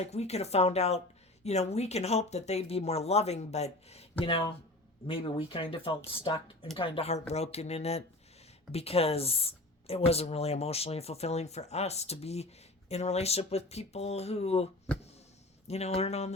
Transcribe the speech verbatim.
Like, we could have found out, you know, we can hope that they'd be more loving, but, you know, maybe we kind of felt stuck and kind of heartbroken in it because it wasn't really emotionally fulfilling for us to be in a relationship with people who, you know, aren't on